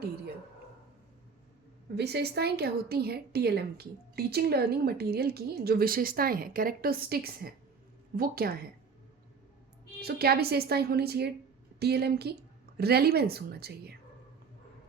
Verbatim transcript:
Material. विशेषताएं क्या होती हैं टी एल एम की? टीचिंग लर्निंग मटेरियल की जो विशेषताएं हैं, कैरेक्टरिस्टिक्स हैं, वो क्या हैं? सो so, क्या विशेषताएं होनी चाहिए टी एल एम की? रेलिवेंस होना चाहिए।